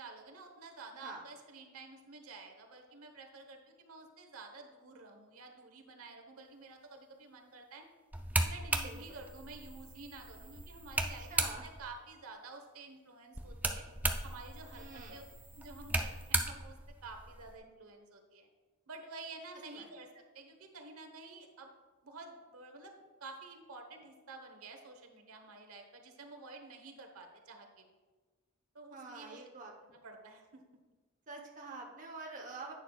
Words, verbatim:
डालोगे ना उतना ज़्यादा आपका हाँ। स्क्रीन टाइम उसमें जाएगा, बल्कि मैं प्रेफ़र करती हूँ कि मैं उससे ज़्यादा दूर रहूँ या दूरी बनाए रखूँ, बल्कि मेरा तो कभी-कभी मन करता है मैं डिलीट ही कर दूँ, मैं यूज़ ही ना करूँ, क्योंकि हमारी लाइफ़ में काफ़ी ज़्यादा उससे इन्फ्लुएंस होती है। हमारी जो हरकतें जो हम करते हैं वो उससे काफ़ी ज़्यादा इन्फ्लुएंस होती है। बट वही है ना, सच नहीं में। कर सकते क्योंकि कहीं न कहीं अब बहुत ब मतलब काफ़ी इम्पोर्टेंट हिस्सा बन गया है सोशल मीडिया हमारी लाइफ़ का, जिसे हम अवॉइड नहीं कर पाते चाह के भी। तो इसलिए हाँ, ये मुझे तो आप करना पड़ता है। सच कहा आपने और अब